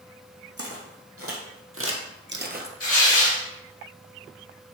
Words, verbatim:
(no speech)